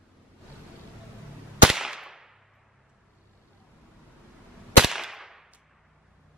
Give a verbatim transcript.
(no speech)